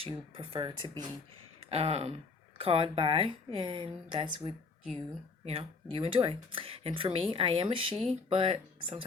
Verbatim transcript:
you prefer to be um, called by, and that's what you, you know, you enjoy. And for me, I am a she, but sometimes